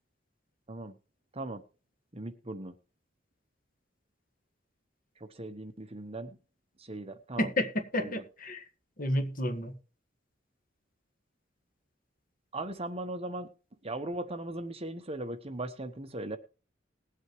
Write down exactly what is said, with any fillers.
Tamam. Tamam. Ümitburnu. Çok sevdiğim bir filmden şeyi de. Tamam. Buldum. Ümit Burnu. Abi sen bana o zaman yavru vatanımızın bir şeyini söyle bakayım. Başkentini söyle.